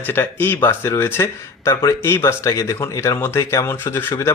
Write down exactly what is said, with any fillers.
যেটা এই বাসে রয়েছে। তারপরে এই বাসটাকে দেখুন, এটার মধ্যে কেমন সুযোগ সুবিধা